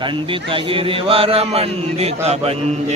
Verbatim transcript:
ಖಂಡಿತ ಗಿರಿವರ ಮಂಡಿತ ಬಂಜೆ